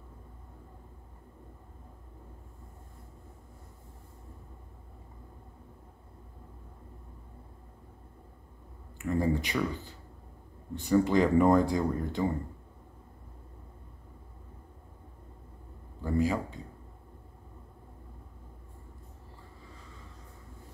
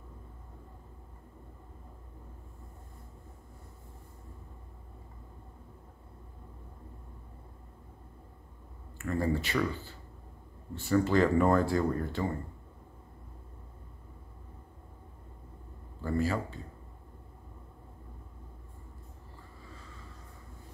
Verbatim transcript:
And then the truth. You simply have no idea what you're doing. Let me help you.